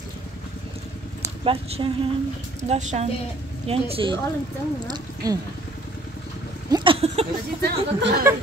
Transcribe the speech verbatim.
بچه هم داشتن یعنی چی؟